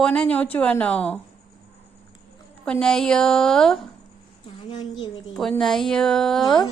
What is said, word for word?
Cô nhố chuano. Punayo. Punayo.